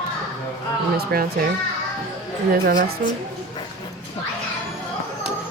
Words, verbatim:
Miss Brown's hair. And there's our last one.